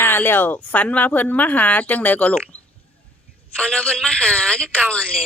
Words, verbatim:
อ่าแล้วฝันว่าเพิ่นมาหาจังได๋ก็ลูกฝันว่าเพิ่นมาหาคือเก่านั่นแหละ